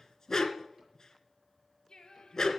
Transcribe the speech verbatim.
(no speech)